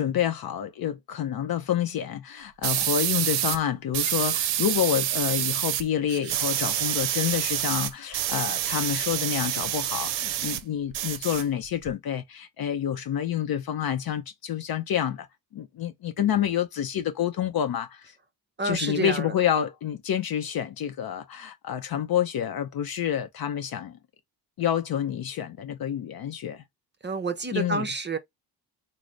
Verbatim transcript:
准备好有可能的风险，呃和应对方案。比如说，如果我呃以后毕业了业以后找工作真的是像呃他们说的那样找不好，你你你做了哪些准备？呃，有什么应对方案？像就像这样的，你你你跟他们有仔细的沟通过吗？就嗯，是是你为什么会这样的。要你坚持选这个呃传播学，而不是他们想要求你选的那个语言学，嗯，我记得英语？当时